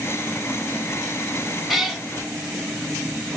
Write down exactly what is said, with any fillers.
(no speech)